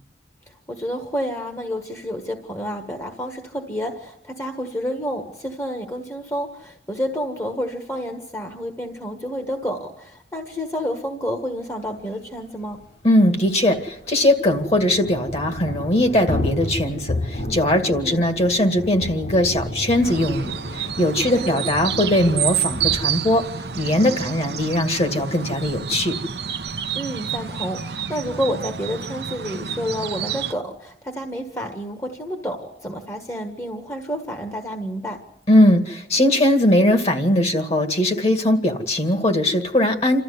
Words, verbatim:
我觉得会啊，那尤其是有些朋友啊，表达方式特别，大家会学着用，气氛也更轻松。有些动作或者是方言词啊，还会变成聚会的梗。那这些交流风格会影响到别的圈子吗？嗯，的确，这些梗或者是表达很容易带到别的圈子，久而久之呢，就甚至变成一个小圈子用语。有趣的表达会被模仿和传播，语言的感染力让社交更加的有趣。嗯，赞同。那如果我在别的圈子里说了我们的梗，大家没反应或听不懂，怎么发现并换说法让大家明白？嗯，新圈子没人反应的时候，其实可以从表情或者是突然安